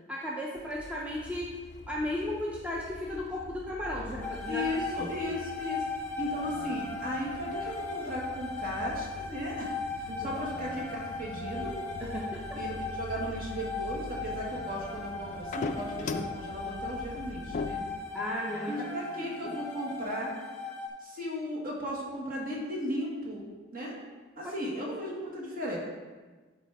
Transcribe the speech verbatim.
A cabeça é praticamente a mesma quantidade que fica do corpo do camarão. Já isso, isso, isso. Então assim, aí o que eu vou comprar com casca, né? Só pra ficar aquele café fedido. E jogar no lixo depois, apesar que eu gosto quando eu compro assim, eu gosto de deixar no congelador até o dia no lixo, né? Ah, minha mãe. Pra que que eu vou comprar se o, eu posso comprar dele de limpo, né? Assim, eu não vejo muita diferença.